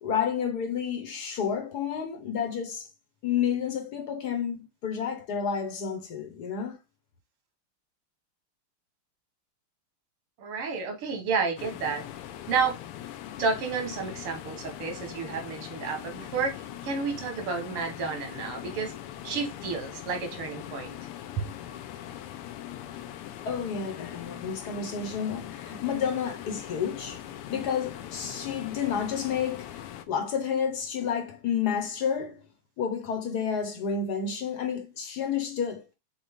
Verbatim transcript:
writing a really short poem that just millions of people can project their lives onto, you know? Right. Okay. Yeah, I get that. Now, talking on some examples of this, as you have mentioned ABBA before, can we talk about Madonna now? Because she feels like a turning point. Oh yeah, I this conversation. Madonna is huge because she did not just make lots of hits. She like mastered what we call today as reinvention. I mean, she understood